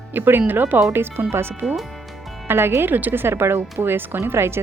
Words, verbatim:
ఇప్పుడు ఇందులో పావు టీ స్పూన్ పసుపు అలాగే రుచికి సరిపడా ఉప్పు వేసుకొని ఫ్రై